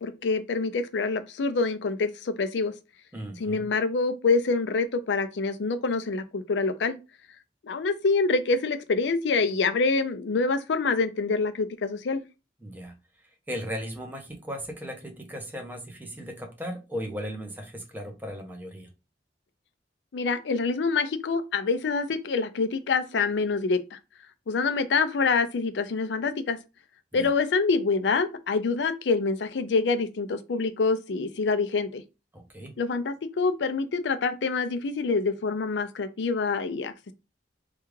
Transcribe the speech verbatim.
porque permite explorar lo absurdo en contextos opresivos. Sin Ujú. embargo, puede ser un reto para quienes no conocen la cultura local. Aún así, enriquece la experiencia y abre nuevas formas de entender la crítica social. Ya. ¿El realismo mágico hace que la crítica sea más difícil de captar o igual el mensaje es claro para la mayoría? Mira, el realismo mágico a veces hace que la crítica sea menos directa, usando metáforas y situaciones fantásticas, Ya, pero esa ambigüedad ayuda a que el mensaje llegue a distintos públicos y siga vigente. ok. Lo fantástico permite tratar temas difíciles de forma más creativa y accesible.